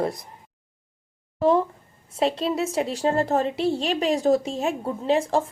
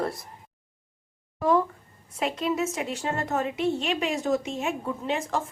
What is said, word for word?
तो second is traditional authority, ये based होती है गुडनेस ऑफ